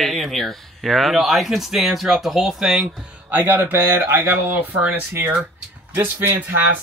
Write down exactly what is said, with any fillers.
in here. Yeah. You know, I can stand throughout the whole thing. I got a bed. I got a little furnace here. This fantastic.